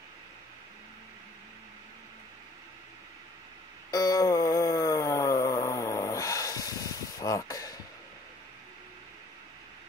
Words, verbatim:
Uh, fuck.